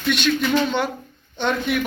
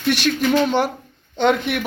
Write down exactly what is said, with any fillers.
Bir çift limon var. Erkeği